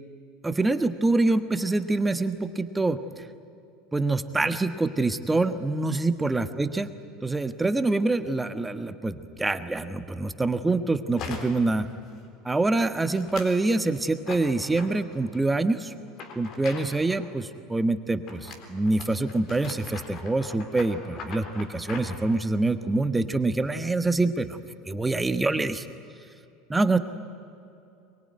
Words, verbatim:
A finales de octubre yo empecé a sentirme así un poquito, pues, nostálgico, tristón, no sé si por la fecha. Entonces, el tres de noviembre, la la la pues, ya ya no, pues, no estamos juntos, no cumplimos nada. Ahora, hace un par de días, el siete de diciembre, cumplió años, cumplió años ella, pues, obviamente, pues, ni fue a su cumpleaños, se festejó, supe y, pues, vi las publicaciones y fueron muchos amigos en común. De hecho, me dijeron: "Eh, no seas simple", "No, que voy a ir yo", le dije. "No, no".